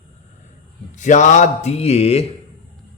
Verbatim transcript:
যা দিয়ে